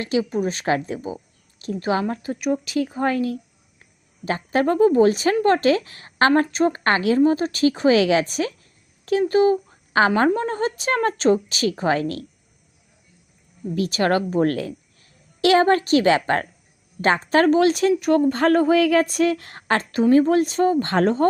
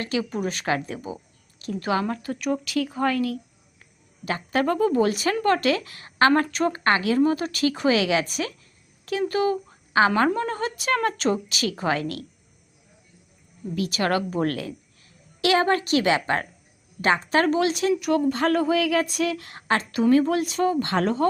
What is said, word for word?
কে পুরস্কার দেব, কিন্তু আমার তো চোখ ঠিক হয়নি। ডাক্তারবাবু বলছেন বটে আমার চোখ আগের মতো ঠিক হয়ে গেছে, কিন্তু আমার মনে হচ্ছে আমার চোখ ঠিক হয়নি। বিচারক বললেন, এ আবার কি ব্যাপার? ডাক্তার বলছেন চোখ ভালো হয়ে গেছে আর তুমি বলছো ভালো